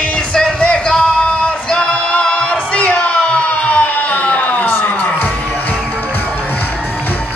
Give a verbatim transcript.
Zendejas García.